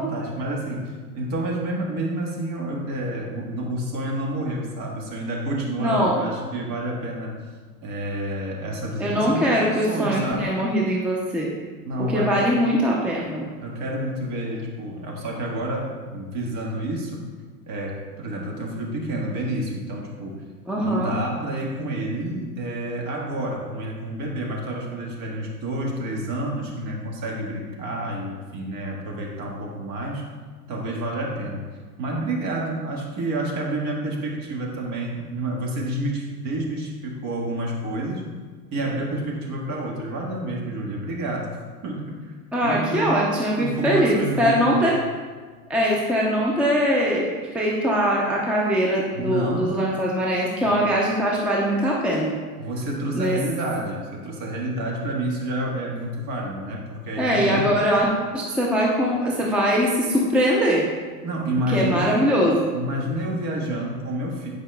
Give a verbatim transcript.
fantástico, mas assim, então, mas mesmo, mesmo assim, eu- eu- é, o, o sonho não morreu, sabe? O sonho ainda continua lá. Eu Não, acho que vale a pena é, essa eu não são quero pequenos que o sonhos, sonho tenha sabe? morrido em você, Não, porque vale mas muito a pena. eu quero muito ver, tipo, só que agora, visando isso, é, por exemplo, eu tenho um filho pequeno, Benício, então, tipo, não Aham. dá para ir com ele é, agora, com ele como bebê, mas talvez quando ele tiver uns dois, três anos, que, né, consegue brincar e, enfim, né, aproveitar um pouco mais, talvez valha a pena. Mas obrigado, acho que acho que abriu minha perspectiva também. Você desmiti- desmistificou algumas coisas e abriu a perspectiva para outras. Valeu mesmo, Júlia. Obrigado. Ah, que Muito ótimo, eu fico feliz. informações Espero não muito. ter, é, espero não ter feito a, a caveira do, dos Não, Lençóis Maranhenses, que é uma viagem que eu acho que vale muito a pena. você trouxe a Mas, realidade. Você trouxe a realidade para mim, isso já é muito válido, né? Porque aí é, e também. agora eu acho que você vai, com, você vai se surpreender, Não, porque é imagina, maravilhoso. imagina eu viajando com meu filho.